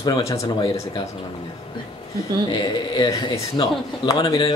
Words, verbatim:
Esperemos chance no va a ir ese caso, la niña. eh, eh, es, no, lo van a mirar.